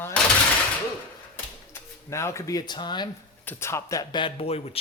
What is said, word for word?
Now could be a time to top that bad boy with